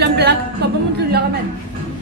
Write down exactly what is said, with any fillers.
Jam vlog, papamuntul lang kami.